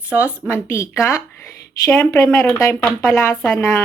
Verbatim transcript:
sauce, mantika. Syempre, meron tayong pampalasa na